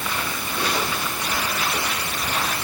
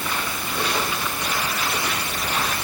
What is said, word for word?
(no speech)